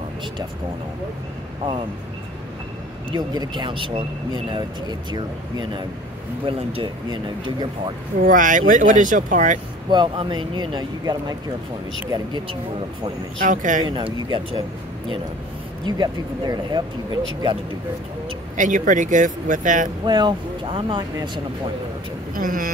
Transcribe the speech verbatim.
stuff going on. Um, you'll get a counselor, you know, if, if you're, you know, willing to, you know, do your part. Right. What, what is your part? Well, I mean, you know, you got to make your appointments. You got to get to your appointments. Okay. You know, you got to, you know, you got people there to help you, but you got to do your part too. And you're pretty good with that? Well, I might miss an appointment or two. Mm-hmm.